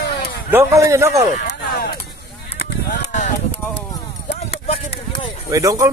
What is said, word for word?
Dongkol ini, dongkol. Weh, dongkol.